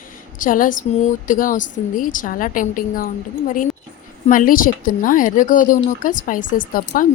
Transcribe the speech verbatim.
చాలా స్మూత్గా వస్తుంది, చాలా టెంప్టింగ్గా ఉంటుంది. మరి మళ్ళీ చెప్తున్నా, ఎర్ర గోధుమ నూక స్పైసెస్ తప్ప